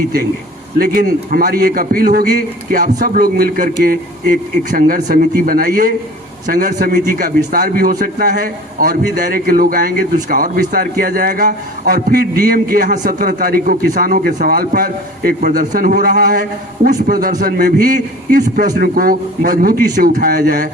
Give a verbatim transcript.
जीतेंगे। लेकिन हमारी एक अपील होगी कि आप सब लोग मिलकर के एक एक संघर्ष समिति बनाइए। संघर्ष समिति का विस्तार भी हो सकता है और भी दायरे के लोग आएंगे तो उसका और विस्तार किया जाएगा। और फिर डीएम के यहाँ सत्रह तारीख को किसानों के सवाल पर एक प्रदर्शन हो रहा है, उस प्रदर्शन में भी इस प्रश्न को मजबूती से उठाया जाए।